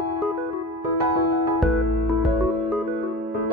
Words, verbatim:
(no speech)